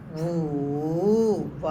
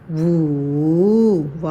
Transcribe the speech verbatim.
Woo.